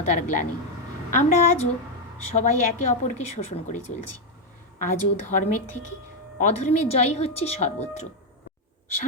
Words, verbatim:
তার গ্লানি। আমরা আজও সবাই একে অপরকে শোষণ করে চলছি। আজও ধর্মের থেকে অধর্মের জয়ই হচ্ছে সর্বত্র।